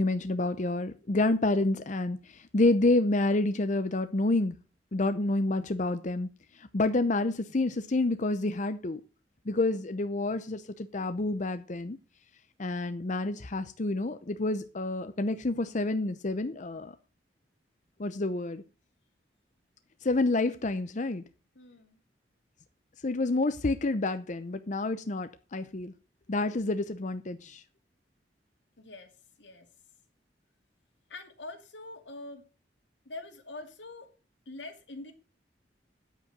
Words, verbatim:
You mentioned about your grandparents, and they they married each other without knowing without knowing much about them, but their marriage sustained, sustained because they had to, because divorce is such a taboo back then, and marriage has to, you know it was a connection for seven seven uh what's the word, seven lifetimes, right? So it was more sacred back then, but now it's not, I feel. That is the disadvantage. Yes, yes. And also, uh, there was also less indi-